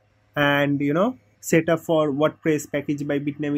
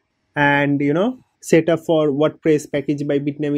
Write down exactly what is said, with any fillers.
and you know set up for WordPress package by Bitnami